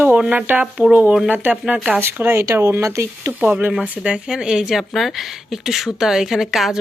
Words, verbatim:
ওড়নাটা পুরো ওড়নাতে আপনার কাজ করা, এটার ওড়নাতে একটু প্রবলেম আছে দেখেন, এই যে আপনার একটু সুতা এখানে কাজ